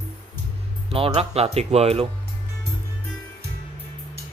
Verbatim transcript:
Nó rất là tuyệt vời luôn.